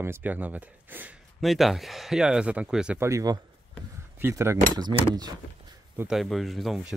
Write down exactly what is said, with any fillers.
Tam jest piach nawet. No i tak, ja zatankuję sobie paliwo. Filtrek muszę zmienić. Tutaj, bo już w domu się